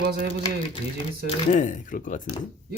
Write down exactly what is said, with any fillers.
와서 해보세요. 되게 재밌어요. 네, 그럴 것 같은데.